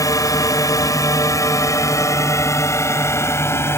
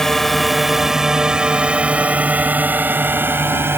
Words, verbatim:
(no speech)